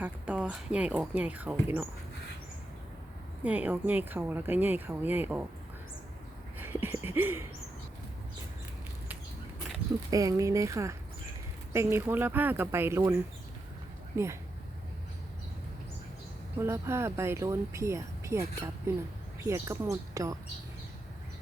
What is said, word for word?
ผักต่อใหญ่ออกใหญ่เข่าอยู่เนาะใหญ่ออกใหญ่เข่าแล้วก็ใหญ่เข่าใหญ่ออกแปลงนี้เลยค่ะแปลงนี้โหระพากับใบรุนเนี่ยโหระพาใบรุนเพียเพียจับอยู่นั่นเพียกับมดเจาะ